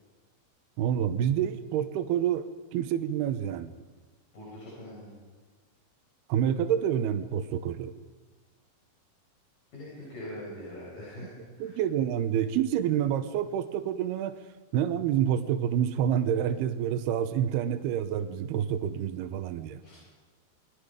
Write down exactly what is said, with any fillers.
Allah bizde hiç posta kodu kimse bilmez yani. Burada çok önemli. Amerika'da da önemli posta kodu. Bir tek Türkiye'de önemli değil herhalde. Türkiye dönemde kimse bilme bak sor posta kodunu ne ne lan bizim posta kodumuz falan der. Herkes böyle sağ olsun internete yazar bizim posta kodumuz ne falan diye.